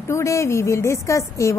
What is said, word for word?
Today we will discuss a